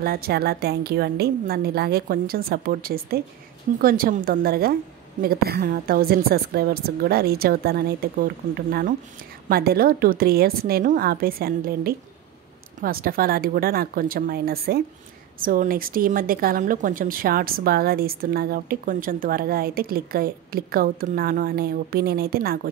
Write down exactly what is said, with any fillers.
చాలా చాలా thank you అండి. నన్ను ఇలాగే కొంచెం సపోర్ట్ చేస్తే ఇంకొంచెం తొందరగా మిగతా థౌజండ్ సబ్స్క్రైబర్స్కి కూడా రీచ్ అవుతానని అయితే కోరుకుంటున్నాను. మధ్యలో టూ త్రీ ఇయర్స్ నేను ఆపేసానులేండి. ఫస్ట్ ఆఫ్ ఆల్ అది కూడా నాకు కొంచెం మైనసే. సో నెక్స్ట్ ఈ మధ్య కాలంలో కొంచెం షార్ట్స్ బాగా తీస్తున్నా కాబట్టి కొంచెం త్వరగా అయితే క్లిక్ క్లిక్ అవుతున్నాను అనే ఒపీనియన్ అయితే నాకు